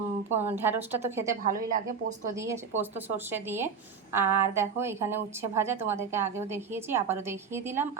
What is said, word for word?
ঢ্যাঁড়সটা তো খেতে ভালোই লাগে পোস্ত দিয়ে, পোস্ত সর্ষে দিয়ে। আর দেখো এখানে উচ্ছে ভাজা, তোমাদেরকে আগেও দেখিয়েছি, আবারও দেখিয়ে দিলাম।